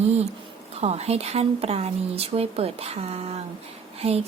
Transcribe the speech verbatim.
นี้ขอให้ท่านปราณีช่วยเปิดทางให้